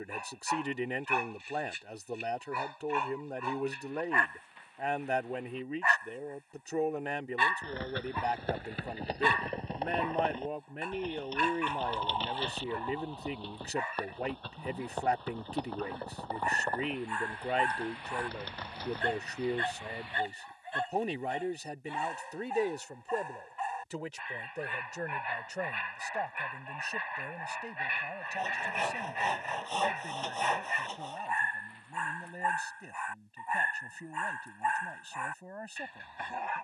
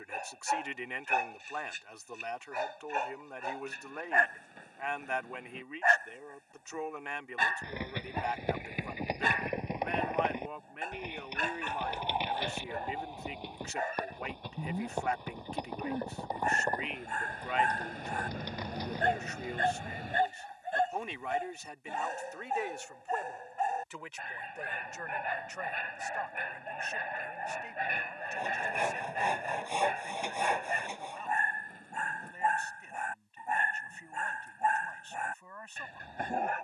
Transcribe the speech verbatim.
had succeeded in entering the plant, as the latter had told him that he was delayed, and that when he reached there, a patrol and ambulance were already backed up in front of the building. A man might walk many a weary mile and never see a living thing except the white, heavy-flapping kittiwakes, which screamed and cried to each other with their shrill, sad voices. The Pony Riders had been out three days from Pueblo, to which point they had journeyed by train, the stock having been shipped there in a stable car attached to the same. It had been to go out in the laird's skiff and to catch a few whiting which might serve for our supper.